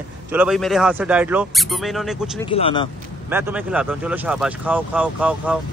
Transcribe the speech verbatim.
चलो भाई मेरे हाथ से डाइट लो, तुम्हें इन्होंने कुछ नहीं खिलाना, मैं तुम्हें खिलाता हूँ। चलो शाबाश, खाओ खाओ खाओ खाओ।